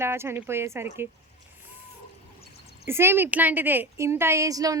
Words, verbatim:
చనిపోయేసరికి same ఇట్లాంటిదే. ఇంత ఏజ్లో